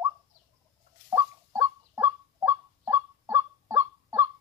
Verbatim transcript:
(no speech)